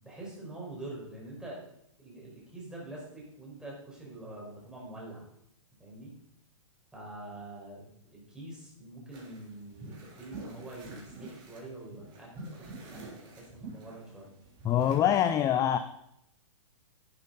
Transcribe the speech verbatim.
بحس ان هو مضر، لان انت ال- ال- الكيس ده بلاستيك، وانت الكشري بيبقى بيبقى طبعا مولع، فاهمني؟ فالكيس ممكن يبتدي ان هو يسيح شويه ويبقى مش عارف، بحس ان الموضوع غلط شويه. هو والله يعني